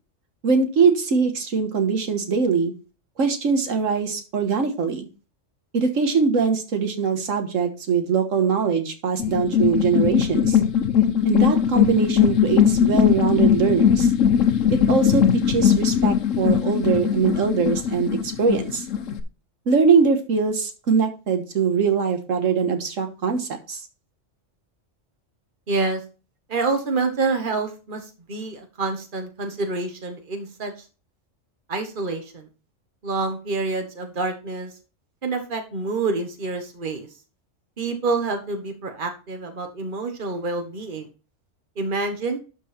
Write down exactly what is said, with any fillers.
When kids see extreme conditions daily, questions arise organically. Education blends traditional subjects with local knowledge passed down through generations. That combination creates well-rounded learners. It also teaches respect for older, I mean, elders and experience. Learning there feels connected to real life rather than abstract concepts. Yes, and also mental health must be a constant consideration in such isolation. Long periods of darkness can affect mood in serious ways. People have to be proactive about emotional well being. Imagine